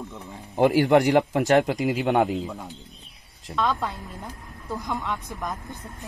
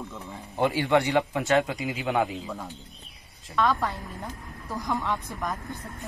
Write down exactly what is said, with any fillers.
कर रहे हैं और इस बार जिला पंचायत प्रतिनिधि बना देंगे बना देंगे आप आएंगे ना तो हम आपसे बात कर सकते हैं।